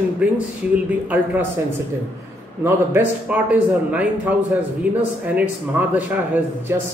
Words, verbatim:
brings, she will be ultra sensitive. Now the best part is her ninth house has Venus and its Mahadasha has just